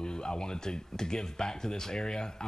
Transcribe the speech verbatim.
I wanted to, to give back to this area.